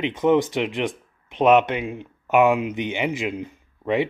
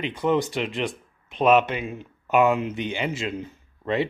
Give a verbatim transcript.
Pretty close to just plopping on the engine, right?